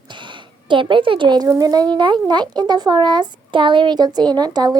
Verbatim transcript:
ကဲပိတ်သက်တွေလူမျိုးတိုင်းတိုင်း Night in the Forest ကားလေးတွေကိုကြည့်ရင်တော့ဒါ